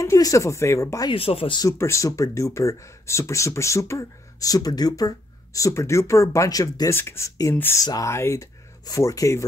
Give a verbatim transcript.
do yourself a favor. Buy yourself a super, super duper, super, super, super, super duper, super duper bunch of discs inside four K version.